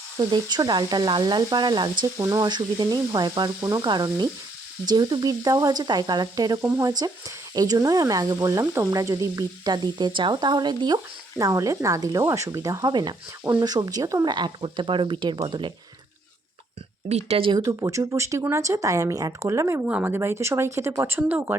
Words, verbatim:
তো দেখছো ডালটা লাল লাল পাড়া লাগছে, কোনো অসুবিধা নেই, ভয় পাওয়ার কোনো কারণ নেই। যেহেতু বিট দেওয়া হয়েছে তাই কালারটা এরকম হয়েছে। এই জন্যই আমি আগে বললাম তোমরা যদি বিটটা দিতে চাও তাহলে দিও, না হলে না দিলেও অসুবিধা হবে না। অন্য সবজিও তোমরা অ্যাড করতে পারো বিটের বদলে। বিটটা যেহেতু প্রচুর পুষ্টিগুণ আছে তাই আমি অ্যাড করলাম, এবং আমাদের বাড়িতে সবাই খেতে পছন্দও করে।